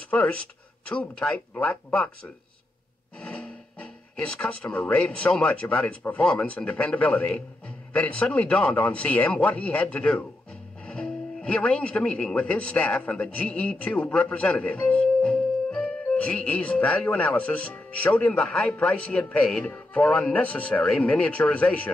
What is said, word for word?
First, tube-type black boxes. His customer raved so much about its performance and dependability that it suddenly dawned on C M what he had to do. He arranged a meeting with his staff and the G E Tube representatives. G E's value analysis showed him the high price he had paid for unnecessary miniaturization.